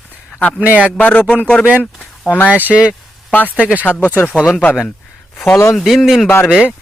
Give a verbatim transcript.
আপনি একবার রোপণ করবেন, অনায়াসে পাঁচ থেকে সাত বছর ফলন পাবেন। ফলন দিন দিন বাড়বে,